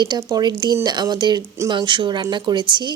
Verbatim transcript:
এটা পরের দিন আমাদের মাংস রান্না করেছি।